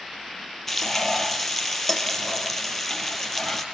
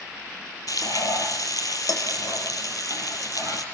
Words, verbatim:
(no speech)